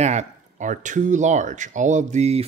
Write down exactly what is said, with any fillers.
that are too large. All of the